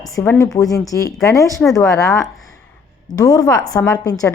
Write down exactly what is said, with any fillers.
శివుణ్ణి పూజించి గణేశుని ద్వారా దూర్వ సమర్పించడం